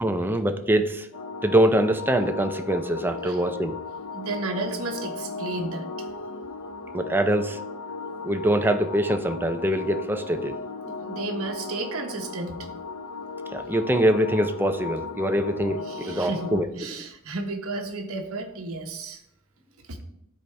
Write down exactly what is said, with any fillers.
Hmm, but kids, they don't understand the consequences after watching. Then adults must explain that. But adults, we don't have the patience sometimes. They will get frustrated. They must stay consistent. Yeah, you think everything is possible. You are everything is optimistic. Because with effort, yes.